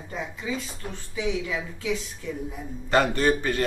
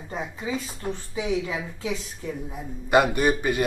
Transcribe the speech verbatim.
Kristus teidän keskellänne. Tämän tyyppisiä